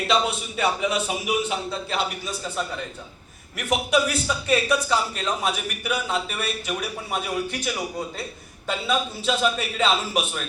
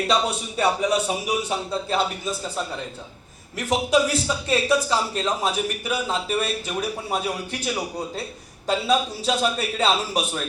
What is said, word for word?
डेटापासून ते आपल्याला समजावून सांगतात की हा बिझनेस कसा करायचा. मी फक्त वीस टक्के एकच काम केलं. माझे मित्र नातेवाईक जेवढे पण माझे ओळखीचे लोक होते त्यांना तुमच्यासारखं इकडे आणून बसवायचं.